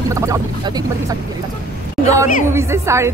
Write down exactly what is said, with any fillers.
God movies is started.